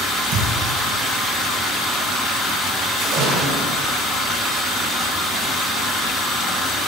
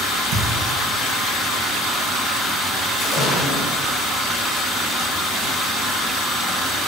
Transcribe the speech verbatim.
(no speech)